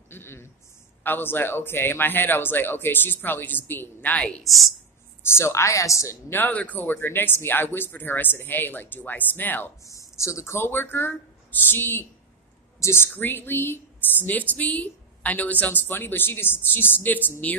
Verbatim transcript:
Mm-mm. I was like, okay. In my head, I was like, okay, she's probably just being nice. So I asked another coworker next to me. I whispered to her. I said, hey, like, do I smell? So the coworker, she discreetly sniffed me. I know it sounds funny, but she just she sniffed near